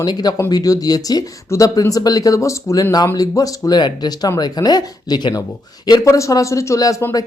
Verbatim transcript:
অনেক রকম ভিডিও দিয়েছি। টু দ্য প্রিন্সিপাল লিখে দেবো, স্কুলের নাম লিখবো, স্কুলের অ্যাড্রেসটা আমরা এখানে লিখে নেবো। এরপরে সরাসরি চলে আসবো আমরা